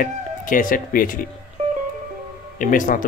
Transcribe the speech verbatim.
K SET PhD M A